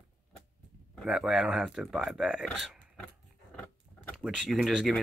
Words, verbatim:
That way I don't have to buy bags. Which you can just give me